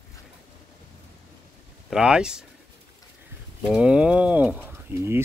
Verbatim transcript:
Trás. Bom, isso.